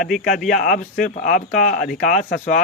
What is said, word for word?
आदि का दिया। अब सिर्फ आपका अधिकार ससुराल